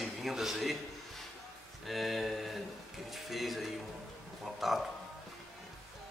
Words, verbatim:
Bem-vindas aí. É, a gente fez aí um, um contato